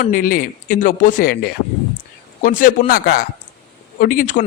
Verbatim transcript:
నీళ్ళని ఇందులో పోసేయండి. కొంతసేపు ఉన్నాక ఉడికించుకున్న